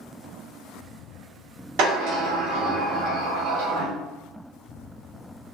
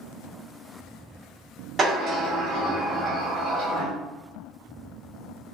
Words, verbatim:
(no speech)